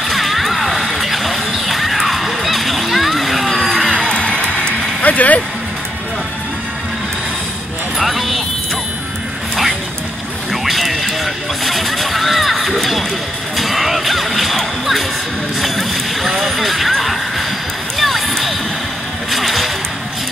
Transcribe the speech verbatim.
开始。打住！快！各位，把手指上来！